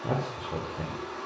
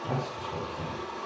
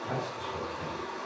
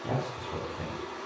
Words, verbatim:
That's the cool thing.